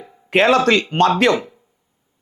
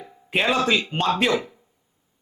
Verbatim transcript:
കേരളത്തിൽ മദ്യം